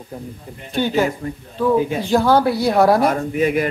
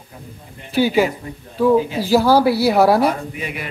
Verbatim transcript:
ठीक है, तो यहाँ पे ये हारन है।